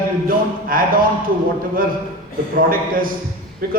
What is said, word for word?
You don't add on to whatever the product is, because